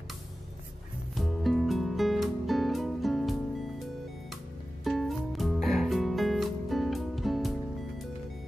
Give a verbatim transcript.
(no speech)